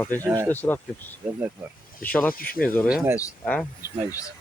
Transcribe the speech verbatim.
Ateşin üstünde sırat köprüsü. Devlet var. İnşallah düşmeyiz oraya. Düşmeyiz. Ha? Düşmeyiz.